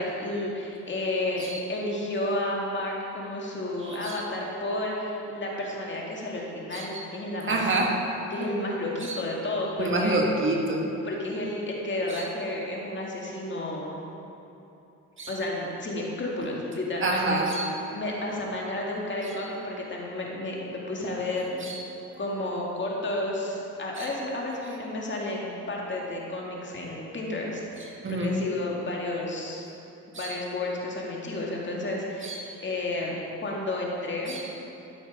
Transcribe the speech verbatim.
l- eh, eligió a Mark como su avatar por la personalidad que salió al final, que es la más, Ajá, que es el más loquito de todos, el más porque, loquito. porque es el, el que de verdad que es un asesino, o sea, sin escrúpulos, literalmente. Ajá. Me, hasta me dan ganas de buscar el cómic porque también me, me, me puse a ver como cortos, a a veces, a veces me, me salen partes de cómics en Pinterest, porque Ujú. sigo varios, varios boards que son bien chicos. Entonces, eh, cuando entré,